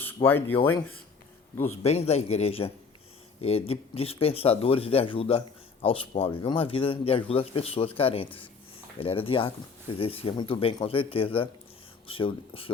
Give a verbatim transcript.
guardiões dos bens da igreja, de dispensadores de ajuda aos pobres, uma vida de ajuda às pessoas carentes. Ele era diácono, exercia muito bem, com certeza, o seu, o seu